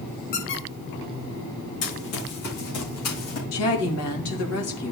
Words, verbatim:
Shaggy Man to the rescue.